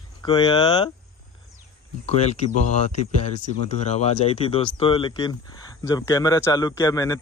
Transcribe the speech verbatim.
कोयल कोयल की बहुत ही प्यारी सी मधुर आवाज़ आई थी दोस्तों, लेकिन जब कैमरा चालू किया मैंने